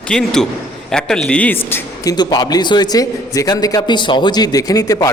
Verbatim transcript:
কিন্তু একটা লিস্ট কিন্তু পাবলিশ হয়েছে যেখান থেকে আপনি সহজেই দেখে নিতে পারবেন